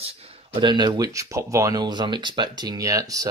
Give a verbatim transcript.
I don't know which pop vinyls I'm expecting yet, so